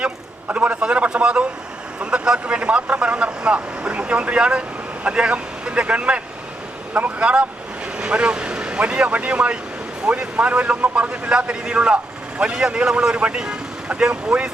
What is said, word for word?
അതുപോലെ സ്വജനപക്ഷപാതവും സ്വന്തക്കാർക്ക് വേണ്ടി മാത്രം ഭരണം നടത്തുന്ന ഒരു മുഖ്യമന്ത്രിയാണ്. അദ്ദേഹത്തിൻ്റെ ഗവൺമെൻറ് നമുക്ക് കാണാം, ഒരു വലിയ വടിയുമായി പോലീസ് മാനുവലിലൊന്നും പറഞ്ഞിട്ടില്ലാത്ത രീതിയിലുള്ള വലിയ നീളമുള്ള ഒരു വടി അദ്ദേഹം പോലീസ്